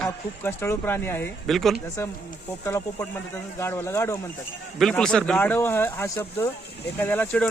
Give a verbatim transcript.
हा खूप कष्टाळू प्राणी आहे. बिलकुल जसं पोपटाला पोपट म्हणतात तसं गाढवाला गाढव म्हणतात. बिलकुल सर. गाढव हा शब्द एखाद्याला चिडवण्यासाठी